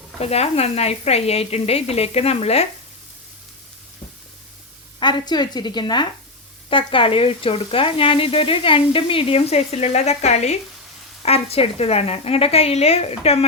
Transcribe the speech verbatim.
അപ്പോൾ ഇതാ നന്നായി ഫ്രൈ ആയിട്ടുണ്ട്. ഇതിലേക്ക് നമ്മൾ അരച്ച് വെച്ചിരിക്കുന്ന തക്കാളി ഒഴിച്ചു കൊടുക്കുക. ഞാനിതൊരു രണ്ട് മീഡിയം സൈസിലുള്ള തക്കാളി അരച്ചെടുത്തതാണ്. നിങ്ങളുടെ കയ്യിൽ ടൊമാറ്റോ